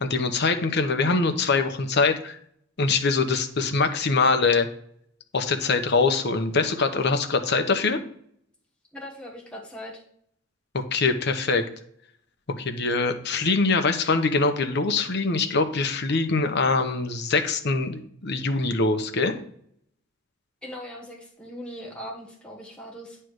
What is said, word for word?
an dem wir uns halten können, weil wir haben nur zwei Wochen Zeit und ich will so das, das Maximale aus der Zeit rausholen. Wärst du gerade oder hast du gerade Zeit dafür? Ja, dafür habe ich gerade Zeit. Okay, perfekt. Okay, wir fliegen ja, weißt du, wann wir genau wir losfliegen? Ich glaube, wir fliegen am sechsten Juni los, gell? Genau, ja, am sechsten Juni abends, glaube ich, war das.